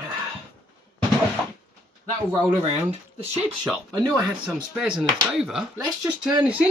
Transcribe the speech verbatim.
That'll roll around the shed shop. I knew I had some spares and left over. Let's just turn this in.